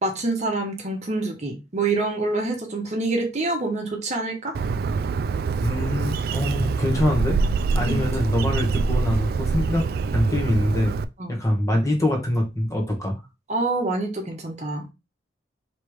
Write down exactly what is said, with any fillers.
맞춘 사람 경품 주기 뭐 이런 걸로 해서 좀 분위기를 띄워보면 좋지 않을까? 음, 어, 괜찮은데? 아니면은 너 말을 듣고 나서 또 생각난 게임이 있는데 어, 약간 마니또 같은 건 어떨까? 어, 많이 또 괜찮다.